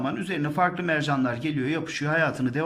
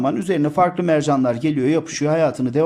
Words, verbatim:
Üzerine farklı mercanlar geliyor, yapışıyor, hayatını devam